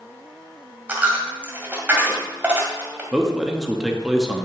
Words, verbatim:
Both weddings will take place on